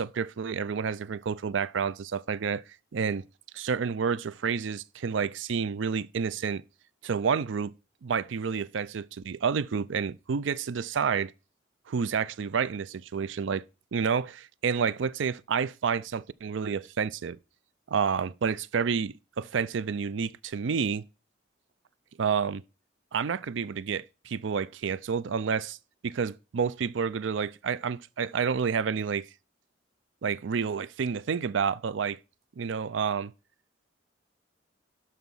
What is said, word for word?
up differently. Everyone has different cultural backgrounds and stuff like that. And certain words or phrases can like seem really innocent to one group, might be really offensive to the other group. And who gets to decide who's actually right in this situation? Like, you know, and like, let's say if I find something really offensive, um, but it's very offensive and unique to me, um, I'm not going to be able to get people like canceled unless, because most people are going to like, I, I'm, I, I don't really have any like, like real like thing to think about, but like, you know, um,